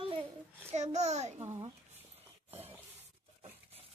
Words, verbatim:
Tebal.